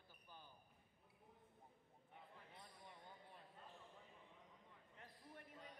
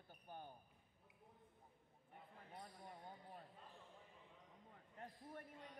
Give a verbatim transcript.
The foul. One more, one more. One more. That's two anyway.